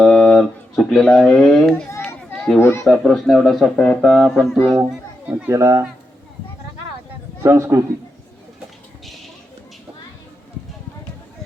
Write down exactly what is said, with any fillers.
चुकलेला आहे. शेवटचा प्रश्न एवढा सोपा होता पण तो केला. संस्कृती